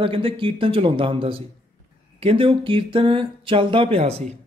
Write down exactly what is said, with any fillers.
ਕਹਿੰਦੇ ਕੀਰਤਨ ਚਲਾਉਂਦਾ ਹੁੰਦਾ ਸੀ। ਕਹਿੰਦੇ ਉਹ ਕੀਰਤਨ ਚੱਲਦਾ ਪਿਆ ਸੀ